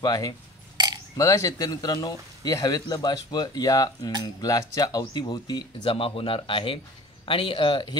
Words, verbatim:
आहे। बघा शेतकरी मित्रांनो, हे हवेतलं बाष्प या ग्लासच्या अवतीभोवती जमा होणार आहे आणि हे